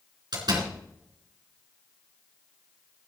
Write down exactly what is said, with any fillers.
(no speech)